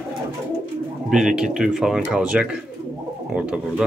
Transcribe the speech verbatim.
Bir iki tüy falan kalacak. Orada burada.